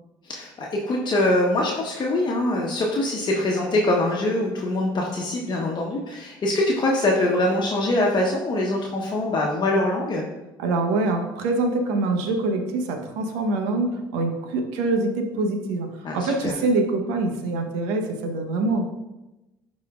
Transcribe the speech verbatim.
Bah, écoute, heu, moi je pense que oui, hein, heu, surtout si c'est présenté comme un jeu où tout le monde participe, bien entendu. Est-ce que tu crois que ça peut vraiment changer la façon dont les autres enfants, bah, voient leur langue? Alors ouais, hein, présenté comme un jeu collectif, ça transforme la langue en une cu curiosité positive, hein. Ah En fait, tu super. sais, les copains, ils s'y intéressent et ça donne vraiment